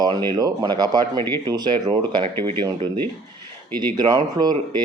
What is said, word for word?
కాలనీలో మనకు అపార్ట్మెంట్కి two side road connectivity ఉంటుంది. ఇది గ్రౌండ్ ఫ్లోర్